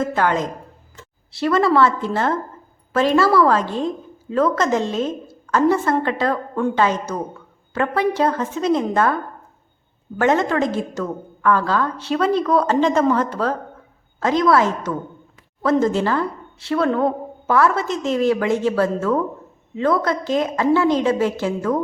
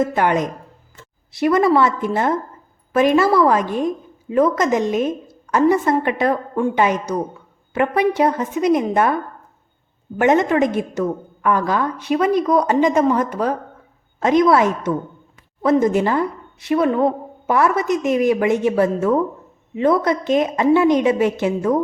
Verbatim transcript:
ಹೇಳುತ್ತಾಳೆ. ಶಿವನ ಮಾತಿನ ಪರಿಣಾಮವಾಗಿ ಲೋಕದಲ್ಲಿ ಅನ್ನ ಸಂಕಟ ಉಂಟಾಯಿತು. ಪ್ರಪಂಚ ಹಸಿವಿನಿಂದ ಬಳಲತೊಡಗಿತ್ತು. ಆಗ ಶಿವನಿಗೂ ಅನ್ನದ ಮಹತ್ವ ಅರಿವಾಯಿತು. ಒಂದು ದಿನ ಶಿವನು ಪಾರ್ವತಿ ದೇವಿಯ ಬಳಿಗೆ ಬಂದು ಲೋಕಕ್ಕೆ ಅನ್ನ ನೀಡಬೇಕೆಂದು